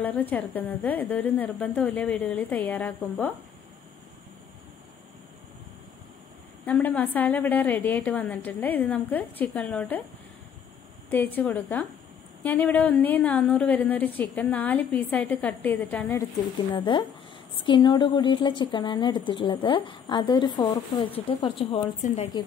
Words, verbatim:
Colour ചേർക്കുന്നത്. ഇതൊരു നിർബന്ധമില്ല വീടുകളിൽ തയ്യാറാക്കുമ്പോൾ. നമ്മുടെ മസാല ഇവിടെ റെഡി ആയിട്ട് വന്നിട്ടുണ്ട്. ഇത് നമുക്ക് ചിക്കനിലോട്ട് തേച്ച് കൊടുക്കാം. ഞാനിവിടെ ഒന്നേ നാനൂറ് വരുന്ന ഒരു ചിക്കൻ നാല് പീസായിട്ട് കട്ട് ചെയ്തിട്ടാണ് എടുത്തിരിക്കുന്നത്. സ്കിന്നോട് കൂടിയിട്ടുള്ള ചിക്കനാണ് എടുത്തിട്ടുള്ളത്. അതൊരു ഫോർക്ക് വെച്ചിട്ട് കുറച്ച് ഹോൾസ് ഉണ്ടാക്കി